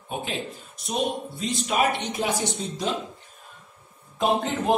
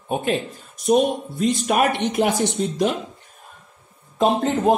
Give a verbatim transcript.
Okay, so we start e-classes with the complete work